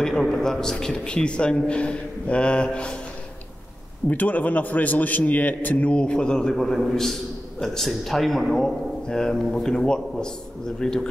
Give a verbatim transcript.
But that was the kind of key thing. Uh, we don't have enough resolution yet to know whether they were in use at the same time or not. Um, we're going to work with the radio